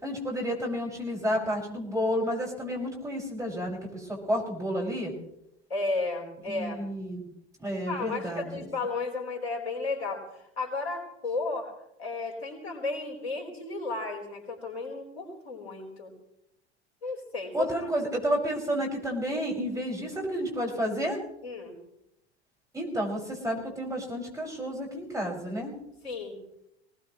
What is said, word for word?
A gente poderia também utilizar a parte do bolo, mas essa também é muito conhecida já, né? Que a pessoa corta o bolo ali. É, é. E, é ah, verdade. Acho que a dos balões é uma ideia bem legal. Agora a cor, é, tem também verde e lilás, né? Que eu também não curto muito. Não sei. Outra coisa, eu estava pensando aqui também, em vez disso, sabe o que a gente pode fazer? Hum. Então, você sabe que eu tenho bastante cachorros aqui em casa, né? Sim.